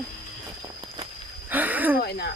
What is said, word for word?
สวยนะ